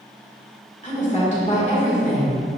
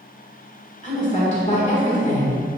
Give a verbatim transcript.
I'm affected by everything.